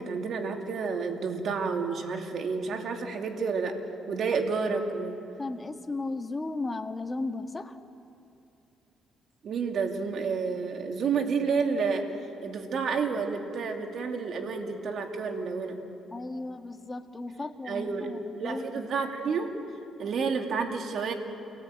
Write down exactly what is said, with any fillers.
عندنا ألعاب كده الضفدعة ومش عارفة إيه، مش عارفة عارفة الحاجات دي والّا لأ، وضايق جارك و كان اسمه زوما والّا زومبا صح؟ مين ده زوما آآ زوما دي اللي هي ال الضفدعة أيوه، اللي بت بتعمل الألوان دي، بتطلّع الكِوَى الملونة. أيوه بالضبط، وفاكرة أيوه، لأ في ضفدعة تانية اللي هي اللي بتعدّي الشوارع